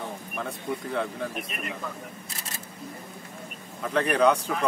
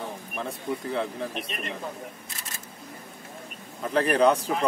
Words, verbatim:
మనస్ఫూర్తిగా అభినందిస్తున్నాను. అట్లాగే రాష్ట్ర